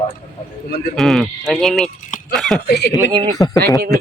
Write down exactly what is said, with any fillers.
Hmm. Imik. Imik. Imik.